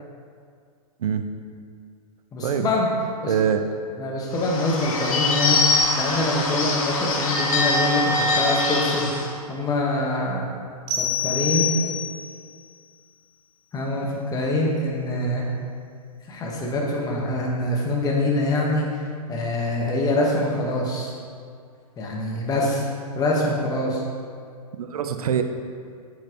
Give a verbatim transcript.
إمم. بُص طيب بعد بُص آآ أنا باشوفها بقى مناسبة للتمرين يعني، يعني أنت لمّا تقول لهم خمستاشر سنين جديدة اللي هو أنت عايز تفصل، هُم مفكّرين هُم مفكّرين إن حاسبات ومع إن فنون جميلة يعني آآ هي رسم وخلاص، يعني بس رسم وخلاص. نظرة سطحية.